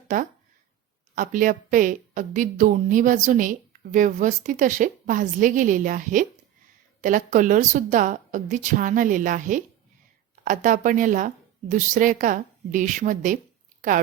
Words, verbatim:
शकता आपले अप्पे अगदी दोन्ही बाजूने व्यवस्थित असे भाजले गेलेले आहेत. त्याला कलर सुद्धा अगदी छान आलेला आहे. आता आपण याला दुसऱ्या एका डिशमध्ये